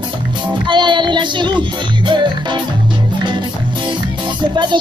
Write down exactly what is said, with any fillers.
Allez, allez, allez, lâchez-vous. C'est pas de